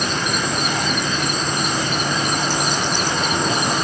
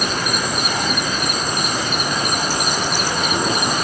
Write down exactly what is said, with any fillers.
(no speech)